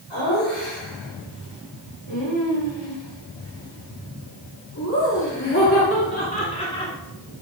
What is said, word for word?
Oh. Mm. Ooh.